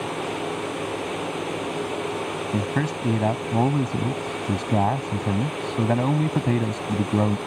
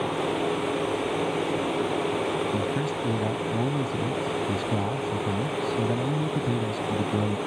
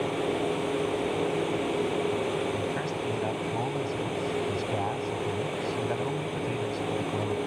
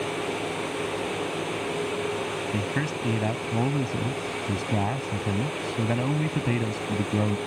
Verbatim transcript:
And first we add all the seeds, just grass and ferns, so that only potatoes can be grown